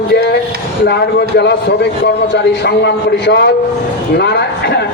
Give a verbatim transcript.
যে নারায়ণগঞ্জ জেলা শ্রমিক কর্মচারী সংগ্রাম পরিষদ নারায়ণ